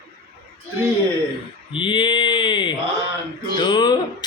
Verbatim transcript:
three. Yeah. One, two. two.